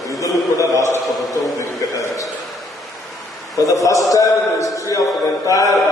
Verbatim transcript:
నిధులు కూడా రాష్ట్ర ప్రభుత్వం నిధులు కేటాయించారు. For the first time in the history of the entire